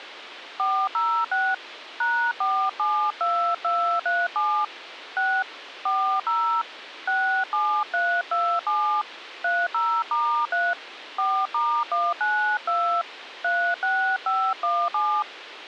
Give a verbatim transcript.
(no speech)